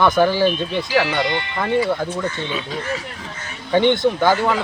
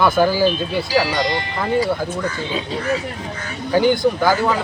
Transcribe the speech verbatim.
సరేలే అని చెప్పేసి అన్నారు. కానీ అది కూడా చేయలేదు. కనీసం దాదివాడ